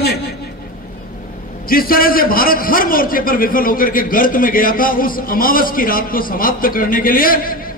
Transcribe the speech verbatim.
जिस तरह से भारत हर मोर्चे पर विफल होकर के गर्त में गया था, उस अमावस की रात को समाप्त करने के लिए